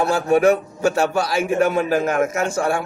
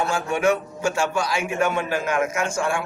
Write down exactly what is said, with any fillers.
Amat bodoh, betapa aing tidak mendengarkan seorang